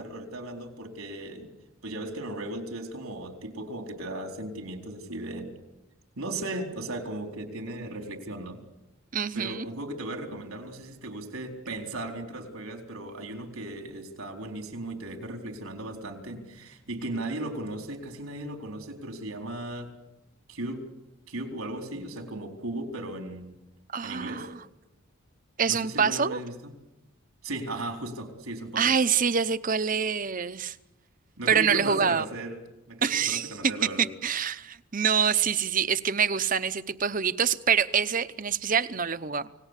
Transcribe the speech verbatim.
ahorita hablando porque, pues ya ves que en los Rebel two es como, tipo como que te da sentimientos así de, no sé, o sea, como que tiene reflexión, ¿no? Pero un Ujú. juego que te voy a recomendar, no sé si te guste pensar mientras juegas, pero hay uno que está buenísimo y te deja reflexionando bastante y que nadie lo conoce, casi nadie lo conoce, pero se llama Cube, Cube o algo así, o sea, como cubo, pero en, en inglés. Ah, ¿es No sé un si alguna vez lo hayas paso? visto. Sí, ajá, justo, sí, es un Ay, puzzle. sí, ya sé cuál es. No Pero creí no que lo lo he fueras a jugado. conocer, no creí que lo fueras a conocer, la verdad. No, sí, sí, sí, es que me gustan ese tipo de jueguitos, pero ese en especial no lo he jugado.